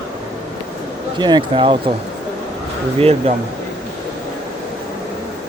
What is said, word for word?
Piękne auto. Uwielbiam.